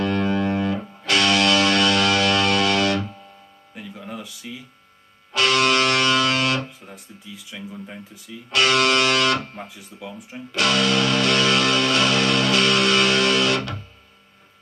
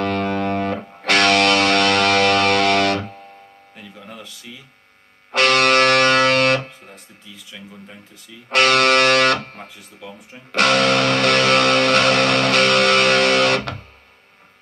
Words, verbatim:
Then you've got another C. So that's the D string going down to C. Matches the bottom string.